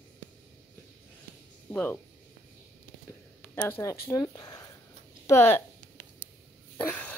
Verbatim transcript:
Whoa. That was an accident. But